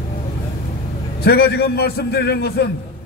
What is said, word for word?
제가 지금 말씀드리는 것은